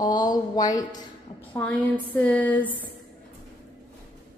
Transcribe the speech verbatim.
all white appliances.